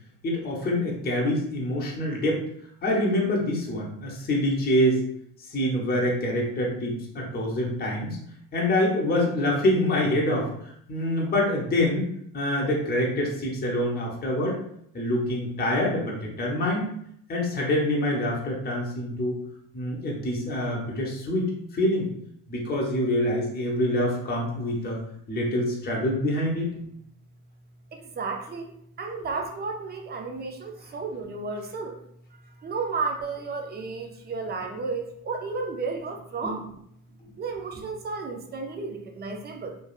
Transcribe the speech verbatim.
It often carries emotional depth. I remember this one, a silly chase scene where a character tips a dozen times, and I was laughing my head off. Mm, but then uh, the character sits alone afterward, looking tired but determined, and suddenly my laughter turns into mm, this uh, bittersweet feeling because you realize every love comes with a little struggle behind it. Exactly, and that's what makes animation so universal. No matter your age, your language, or even where you are from, the emotions are instantly recognizable.